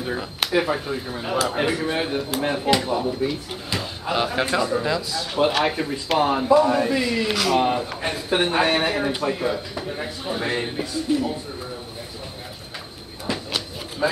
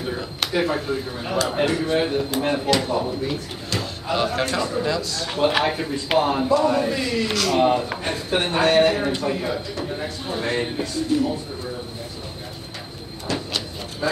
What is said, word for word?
If I tell you command, if you command, the manifold Bumblebee. Uh, can I count the dance? But I could respond Bumblebee! by uh, filling the mana and then play good.